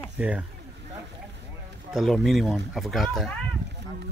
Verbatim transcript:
Yeah. That little mini one. I forgot that.